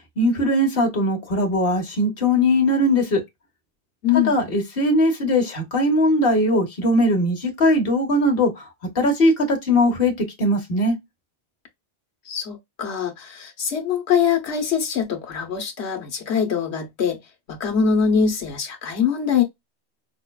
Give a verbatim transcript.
インフルエンサーとのコラボは慎重になるんです。たうん。だ、エスエヌエス で社会問題を広める短い動画など、新しい形も増えてきてますね。そっか。専門家や解説者とコラボした短い動画って、若者のニュースや社会問題